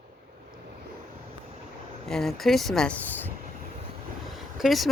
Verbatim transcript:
얘는 크리스마스. 크리스마스